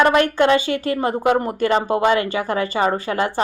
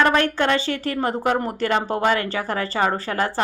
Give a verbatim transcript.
कारवाईत कराशी येथील मधुकर मोतीराम पवार यांच्या घराच्या आडोशाला